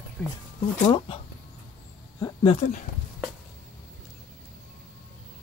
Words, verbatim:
Look up. Nothing.